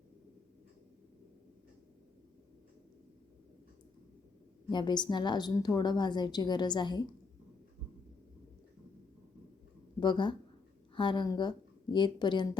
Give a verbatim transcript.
या बेसनाला अजून थोडं भाजायची गरज आहे. बघा, हा रंग येतपर्यंत